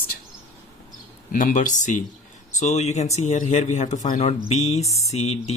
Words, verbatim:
Number C. So you can see here here we have to find out B, C, D